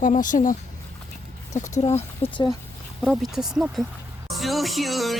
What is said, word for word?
Ta maszyna, ta, która, wiecie, robi te snopy.